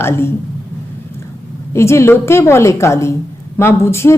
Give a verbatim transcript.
কালী। এই যে লোকে বলে কালী, মা বুঝিয়ে